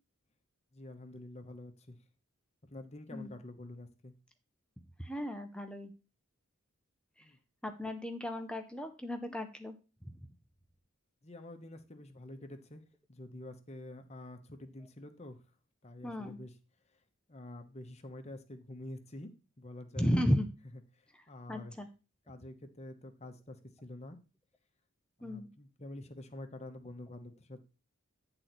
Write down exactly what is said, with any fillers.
জি, আলহামদুলিল্লাহ ভালো আছি। আপনার দিন কেমন হুম। কাটলো বলুন আজকে? হ্যাঁ, ভালোই। আপনার দিন কেমন কাটলো? কিভাবে কাটলো? জি, আমারও দিন আজকে বেশ ভালোই কেটেছে। যদিও আজকে আ ছুটির দিন ছিল তো, তাই হুম। আসলে বেশ আ বেশি সময়টা আজকে ঘুমিয়েছি বলা যায়। আর আচ্ছা। কাজের ক্ষেত্রে তো কাজ তো আজকে ছিল না। আ হুম। ফ্যামিলির সাথে সময় কাটানো, বন্ধু-বান্ধবদের সাথে